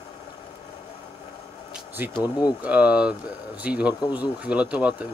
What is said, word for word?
vzít notebook, vzít horkou vzduch, vyletovat,